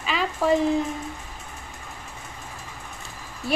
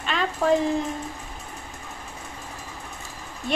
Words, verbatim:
apple.